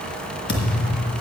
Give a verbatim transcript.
(no speech)